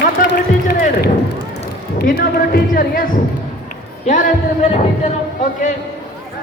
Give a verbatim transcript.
ಮತ್ತೊಬ್ಬರು ಟೀಚರ್ ಹೇಳ್ರಿ, ಇನ್ನೊಬ್ಬರು ಟೀಚರ್. ಎಸ್, ಯಾರು ಹೇಳ್ತೀರಿ ಬೇರೆ ಟೀಚರು? ಓಕೆ,